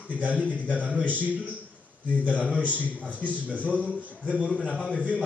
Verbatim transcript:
την καλή και την κατανόησή τους, την κατανόηση αυτής της μεθόδου, δεν μπορούμε να πάμε βήμα